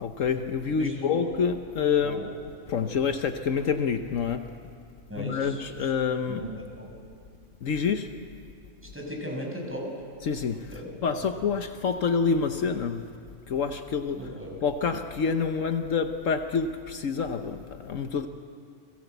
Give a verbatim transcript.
Ok, eu vi o Evoque, uh, pronto, ele esteticamente é bonito, não é? é Mas, uh, diz isso? Esteticamente é top. Sim, sim. Pá, só que eu acho que falta-lhe ali uma cena, que eu acho que ele, para o carro que é, não anda para aquilo que precisava. Pá, é um motor